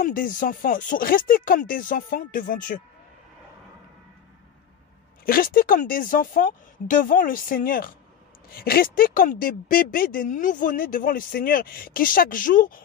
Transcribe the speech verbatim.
comme des enfants. Restez comme des enfants devant Dieu. Restez comme des enfants devant le Seigneur. Restez comme des bébés, des nouveau-nés devant le Seigneur, qui chaque jour